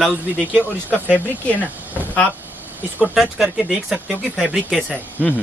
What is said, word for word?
Blouse भी देखिए, और इसका फैब्रिक की है ना, आप इसको टच करके देख सकते हो कि फैब्रिक कैसा है।